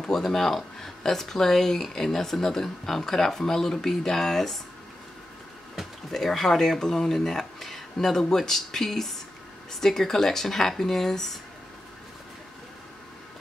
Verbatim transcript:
Pour them out. Let's play. And that's another um, cutout from my little bee dies. The air hot air balloon in that. Another wood piece. Sticker collection, happiness.